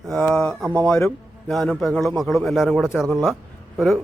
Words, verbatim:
അമ്മമാരും ഞാനും പെങ്ങളും മക്കളും എല്ലാവരും കൂടെ ചേർന്നുള്ള ഒരു